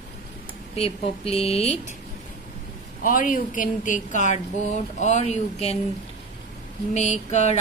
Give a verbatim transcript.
paper plate, or you can take cardboard, or you can make a